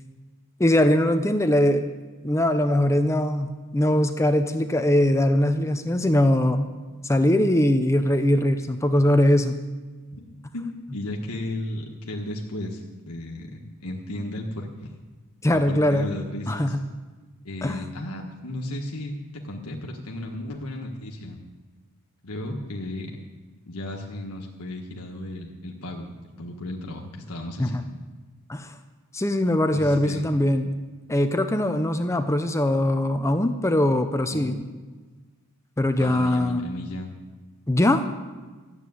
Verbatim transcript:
Y si alguien no lo entiende, le- no, lo mejor es no, no buscar explica, eh, dar una explicación, sino salir y, y re- y reírse un poco sobre eso. Y ya que él, que él después eh, entienda el por, el Claro, porqué de claro. las risas. Eh, ah, no sé si te conté, pero te tengo una muy buena noticia. Creo que ya se nos fue girado el, el pago, el pago por el trabajo que estábamos haciendo. Sí, sí, me pareció haber Entonces visto que, también. Eh, creo que no, no se me ha procesado aún, pero, pero sí. Pero ay, a mí, a ya. mí ya, ¿Ya?